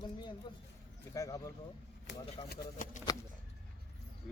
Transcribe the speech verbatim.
पण मी काय घाबरतो, माझं काम करत